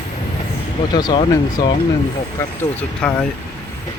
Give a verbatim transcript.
ปทสหนึ่งสองหนึ่งหกครับตู้สุดท้าย